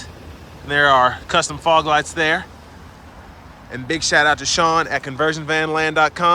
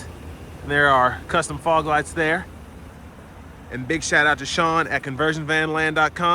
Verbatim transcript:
There are custom fog lights there. And big shout out to Sean at conversion van land dot com.